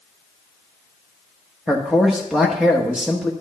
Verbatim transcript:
Her coarse black hair was simply